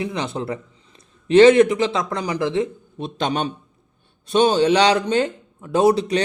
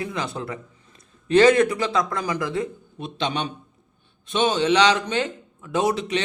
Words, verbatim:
நான் சொல்கிறேன். ஏழு எட்டுக்குள்ளே தர்ப்பணம் பண்ணுறது உத்தமம். ஸோ எல்லாருக்குமே டவுட்டு கிளியர்.